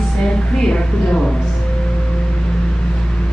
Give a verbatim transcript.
Stand clear for doors.